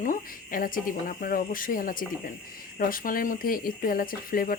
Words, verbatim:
কোনো এলাচি দিব না, আপনারা অবশ্যই এলাচি দিবেন। রসমালাইয়ের মধ্যে একটু এলাচের ফ্লেভার